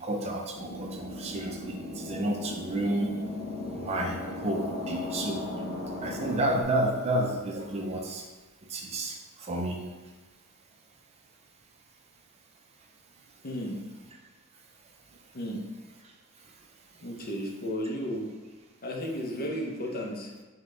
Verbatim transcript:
cut out or cut off. So it, it is enough to ruin my whole day. So I think that, that that's basically what it is for me. Hmm. Hmm. Okay, for you, I think it's very important